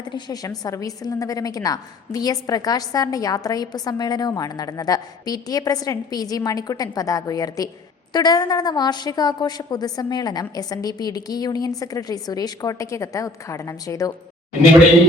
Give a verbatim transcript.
അതിനുശേഷം സർവീസിൽ നിന്ന് വിരമിക്കുന്ന വി എസ് പ്രകാശ് സാറിന്റെ യാത്രയയപ്പ് സമ്മേളനവുമാണ് നടന്നത്. P T A president P G Manikuttan പതാക ഉയർത്തി. തുടർന്ന് നടന്ന വാർഷികാഘോഷ പൊതുസമ്മേളനം S N D P Idukki union secretary Suresh കോട്ടയ്ക്കകത്ത് ഉദ്ഘാടനം ചെയ്തു.